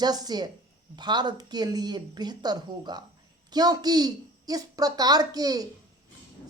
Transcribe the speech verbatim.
जैसे भारत के लिए बेहतर होगा, क्योंकि इस प्रकार के